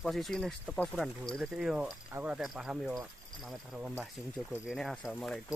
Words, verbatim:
posisine teko Puran Buru. Dadi yo aku ora paham yo Mamet karo Mbah sing jaga kene. Assalamualaikum.